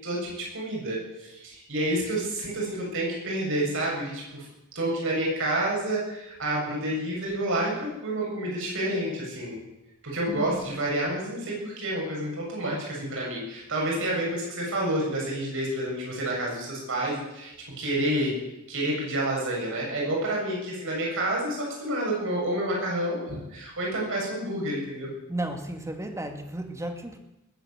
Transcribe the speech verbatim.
todo tipo de comida. E é isso que eu sinto, assim, que eu tenho que perder, sabe? Tipo, tô aqui na minha casa, abro o delivery, vou lá e procuro uma comida diferente, assim. Porque eu gosto de variar, mas não sei porquê, é uma coisa muito automática, assim, pra mim. Talvez tenha a ver com isso que você falou, assim, dessa rigidez, por exemplo, de você ir na casa dos seus pais, tipo, querer, querer pedir a lasanha, né? É igual pra mim, que assim, na minha casa eu sou acostumada com ou meu macarrão, ou então peço um hambúrguer, entendeu? Não, sim, isso é verdade. Já